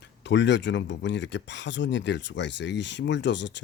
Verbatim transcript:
돌려주는 부분이 이렇게 파손이 될 수가 있어요. 이 힘을 줘서